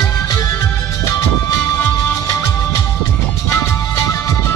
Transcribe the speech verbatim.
(no speech)